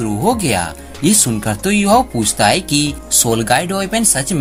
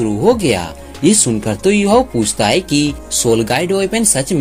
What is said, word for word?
शुरू हो गया। ये सुनकर तो युवा पूछता है कि सोल गाइड वेपन सच में